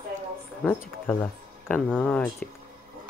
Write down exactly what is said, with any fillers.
Канатик дала. Канатик.